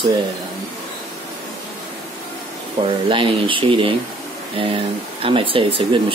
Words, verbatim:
for lining and sheeting, and I might say it's a good machine.